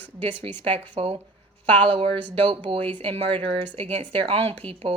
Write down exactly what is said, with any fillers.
disrespectful followers, dope boys, and murderers against their own people.